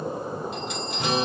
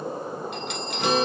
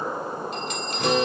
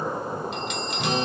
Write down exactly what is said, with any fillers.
(no speech)